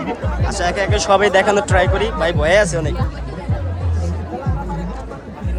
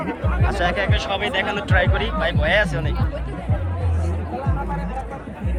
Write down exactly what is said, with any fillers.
আচ্ছা একে একে সবাই দেখানোর ট্রাই করি, ভাই ভয়ে আছে অনেক।